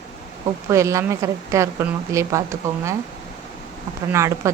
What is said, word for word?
உப்பு எல்லாமே கரெக்டாக இருக்கணும் மக்களே, பார்த்துக்கோங்க. அப்புறம் நான் அடுப்பை